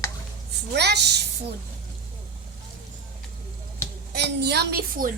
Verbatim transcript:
fresh food and yummy food.